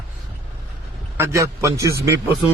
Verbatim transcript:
पंचवीस मे पासून